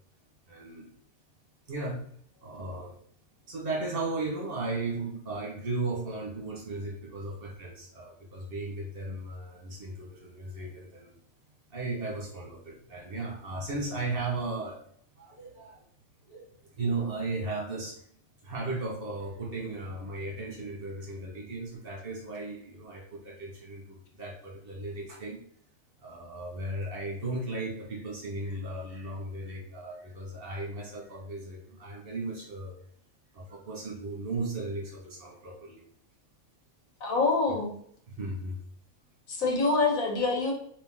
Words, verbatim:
and yeah, uh, so that is how you know I I grew up on towards music because of my friends, uh, because being with them, uh, listening to little music, and then I I was fond of it. And yeah, uh, since I have a you know I have this habit of uh, putting uh, my attention into every single detail, so that is why you know I put attention into that particular lyrics thing, uh, where I don't like people singing uh, long lyric, uh, because I myself always, you know, I am very much uh, of a person who knows the lyrics of the song properly. Oh, Mhm. so you are, do you